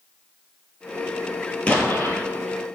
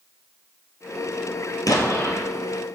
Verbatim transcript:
(no speech)